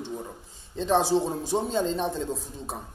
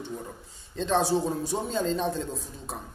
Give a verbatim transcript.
futuro. Eta so kono muso mi ale na tele be futu kan.